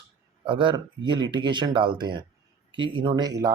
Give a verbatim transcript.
अगर ये लिटिगेशन डालते हैं कि इन्होंने इलाज